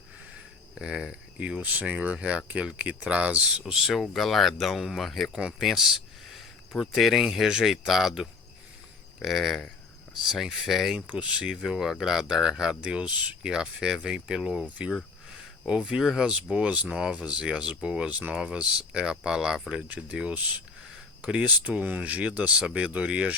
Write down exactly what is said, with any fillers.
é, e o Senhor é aquele que traz o seu galardão, uma recompensa, por terem rejeitado. É, sem fé é impossível agradar a Deus, e a fé vem pelo ouvir. Ouvir as boas novas, e as boas novas é a palavra de Deus. Cristo ungido, a sabedoria